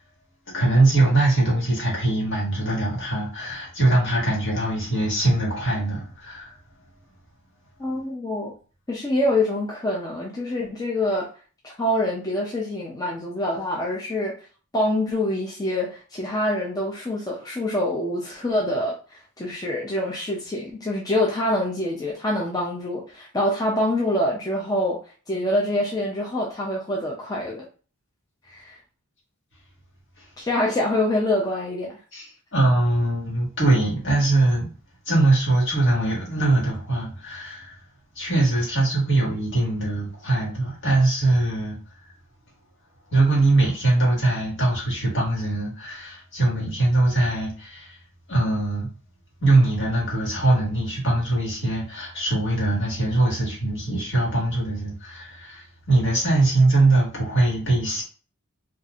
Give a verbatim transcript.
可能只有那些东西才可以满足得了他，就让他感觉到一些新的快乐。哦，可是也有一种可能，就是这个超人别的事情满足不了他，而是帮助一些其他人都束手束手无策的，就是这种事情，就是只有他能解决，他能帮助，然后他帮助了之后，解决了这些事情之后，他会获得快乐。这样想会不会乐观一点？嗯，对，但是这么说，助人为乐的话，确实它是会有一定的快乐，但是如果你每天都在到处去帮人，就每天都在，嗯、用你的那个超能力去帮助一些所谓的那些弱势群体需要帮助的人，你的善心真的不会被